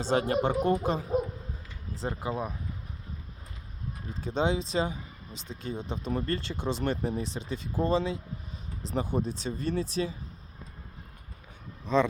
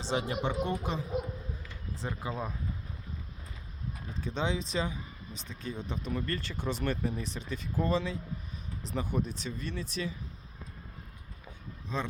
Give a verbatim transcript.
Задня парковка, дзеркала відкидаються. Ось такий от автомобільчик, розмитнений, сертифікований, знаходиться в Вінниці. Гарний.